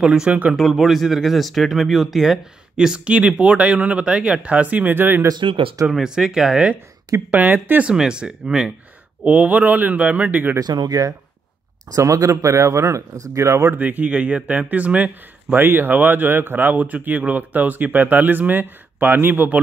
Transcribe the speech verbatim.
Pollution control board, इसी तरीके से स्टेट में भी होती है। इसकी रिपोर्ट आई, उन्होंने बताया कि अट्ठासी मेजर इंडस्ट्रियल क्लस्टर में से क्या है कि पैंतीस में से में ओवरऑल एनवायरनमेंट डिग्रेडेशन हो गया है, समग्र पर्यावरण गिरावट देखी गई है। तैंतीस में भाई हवा जो है खराब हो चुकी है, गुणवत्ता उसकी। पैंतालीस में पानी